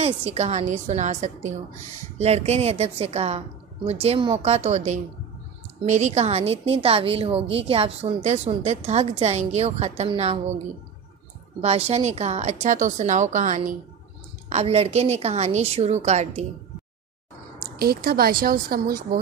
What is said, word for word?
ऐसी कहानी सुना सकती हो। लड़के ने अदब से कहा, मुझे मौका तो दें। मेरी कहानी इतनी तावील होगी कि आप सुनते सुनते थक जाएंगे और ख़त्म ना होगी। बादशाह ने कहा, अच्छा तो सुनाओ कहानी। अब लड़के ने कहानी शुरू कर दी। एक था बादशाह, उसका मुल्क बहुत